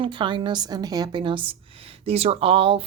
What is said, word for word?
kindness, and happiness. These are all